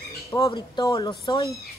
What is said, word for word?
Pobre todo lo soy.